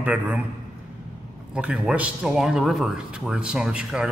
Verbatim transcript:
bedroom looking west along the river towards some of Chicago.